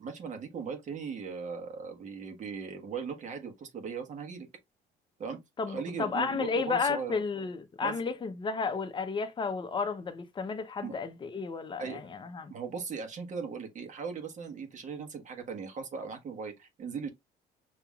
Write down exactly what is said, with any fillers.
ماشي، ما انا هديك موبايل تاني آه، ب- بموبايل نوكيا عادي، واتصل بيا مثلا هجيلك. تمام. طب خليكي طب م- اعمل م- ايه موبايل بقى في صغير ال... اعمل بس. ايه في الزهق والاريافة والقرف ده بيستمر لحد ما قد ايه؟ ولا اي يعني انا هم. ما هو بصي، عشان كده انا بقول لك ايه، حاولي مثلا ايه تشغلي نفسك بحاجه تانيه. خلاص بقى معاكي موبايل، انزلي